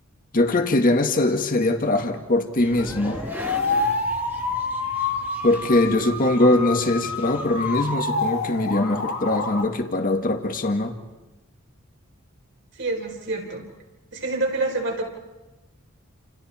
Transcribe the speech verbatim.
Yo creo que yo en esta sería trabajar por ti mismo, porque yo supongo, no sé, si trabajo por mí mismo, supongo que me iría mejor trabajando que para otra persona. Sí, eso es cierto. Es que siento que le hace falta.